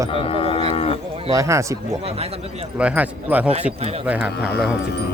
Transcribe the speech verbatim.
ร้อยห้าสิบบวกร้อยห้าร้อยหกสิบร้อยห้าร้อยหกสิบ